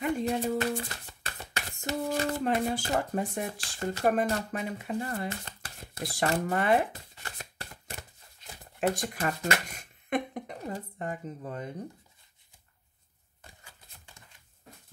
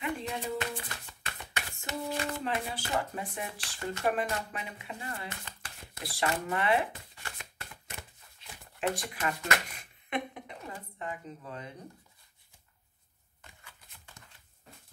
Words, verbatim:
Hallihallo zu meiner Short Message. Willkommen auf meinem Kanal. Wir schauen mal, welche Karten was sagen wollen.